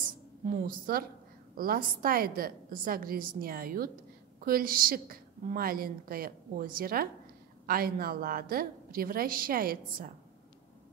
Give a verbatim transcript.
мусор, ластайды, загрязняют, көлшік, маленькое озеро, айналады, превращается.